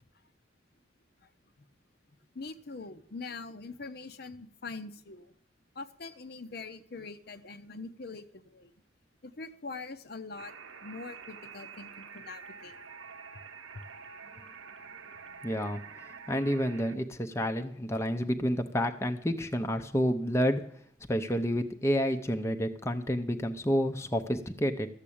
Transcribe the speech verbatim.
Me too. Now, information finds you, often in a very curated and manipulated way. It requires a lot more critical thinking to navigate. Yeah, and even then, it's a challenge. The lines between the fact and fiction are so blurred, especially with A I generated content become so sophisticated.